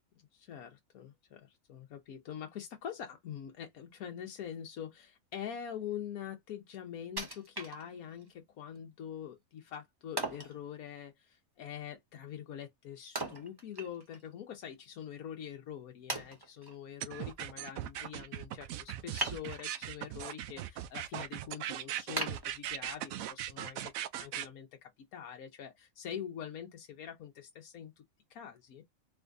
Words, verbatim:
Certo, certo, ho capito. Ma questa cosa, mhmm, è è cioè nel senso, è un atteggiamento che hai anche quando di fatto l'errore è, tra virgolette, "stupido"? Perché comunque sai ci sono errori e errori, eh, ci sono errori che magari hanno un certo spessore, ci sono errori che alla fine dei conti non sono così gravi, che possono anche tranquillamente capitare. Cioè, sei ugualmente severa con te stessa in tutti i casi?